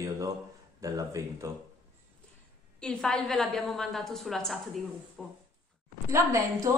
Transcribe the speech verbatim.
periodo dell'Avvento. Il file ve l'abbiamo mandato sulla chat di gruppo. L'Avvento